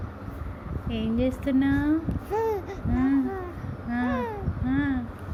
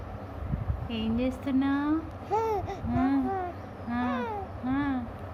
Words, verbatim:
ఏం చేస్తున్నావు?